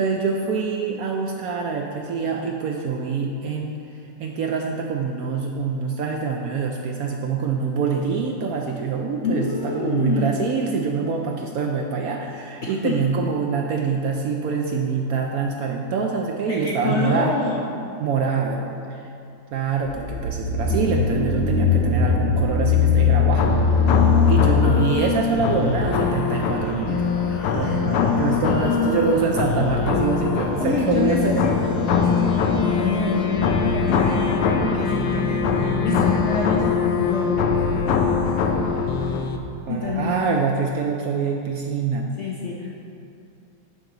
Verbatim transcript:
Pues yo fui a buscar a ver qué hacía y pues yo vi en, en Tierra Santa como unos, unos trajes de baño de dos piezas, así como con unos boleritos, así yo dije, uh, pues esto está como muy Brasil, si yo me muevo para aquí, estoy me voy para allá. Y tenían como una telita así por encimita transparentosa, no sé qué, ¿De y qué estaba morada, color? morada. Claro, porque pues es Brasil, entonces eso tenía que tener algún color así que usted dijera, wow. Y yo no, y esa sola huevona, setenta y cuatro mil. Yo esto, esto yo lo uso en Santa Marta, sigo sin yo sé qué Uy, voy a hacer. ese, ese, ese traje seguro. Ah, ¿verdad que es que el otro día hay piscina? Sí, sí.